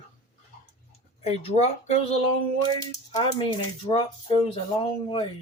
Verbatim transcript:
A drop goes a long way. I mean, a drop goes a long way.